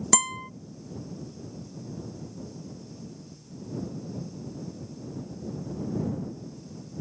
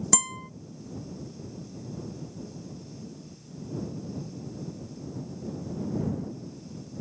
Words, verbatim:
(no speech)